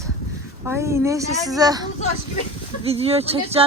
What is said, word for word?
Ay neyse size video çekeceğim.